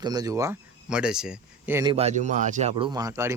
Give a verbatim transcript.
તમને જોવા મળે છે. એની બાજુમાં આ છે આપણું મહાકાળી